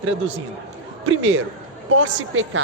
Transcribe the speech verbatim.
Traduzindo, primeiro, posse e pecado.